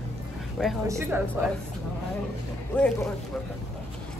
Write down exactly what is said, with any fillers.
Where home? She got a flight. We ain't going to work.